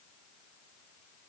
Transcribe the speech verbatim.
(no speech)